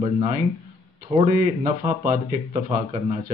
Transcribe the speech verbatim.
Number nine, थोड़े नफ़ा पर इक्तफा करना चाहिए।